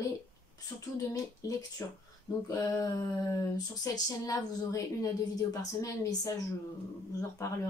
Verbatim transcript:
Et surtout de mes lectures. Donc euh, sur cette chaîne là vous aurez une à deux vidéos par semaine, mais ça je vous en reparlerai